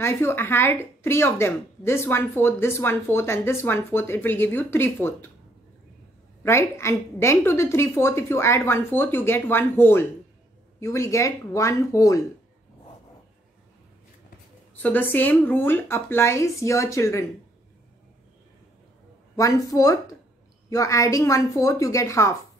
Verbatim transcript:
Now if you add three of them, this one fourth, this one fourth and this one fourth, it will give you three fourth. Right? And then to the three fourth, if you add one fourth, you get one whole. You will get one whole. So the same rule applies here, children. one fourth, you're adding one fourth, you get half.